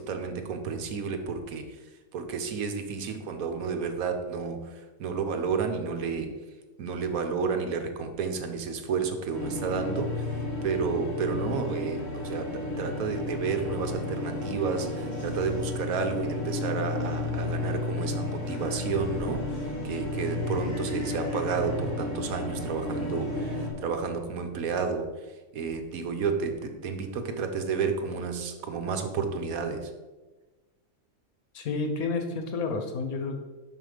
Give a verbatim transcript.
totalmente comprensible porque, porque sí es difícil cuando a uno de verdad no, no lo valoran y no le, no le valoran y le recompensan ese esfuerzo que uno está dando, pero, pero no, eh, o sea, trata de, de ver nuevas alternativas, trata de buscar algo y de empezar a, a, a ganar como esa motivación, ¿no? Que, que de pronto se, se ha apagado por tantos años trabajando, trabajando como empleado. Eh, digo yo, te, te, te invito a que trates de ver como, unas, como más oportunidades. Sí, tienes, tienes toda la razón. Yo creo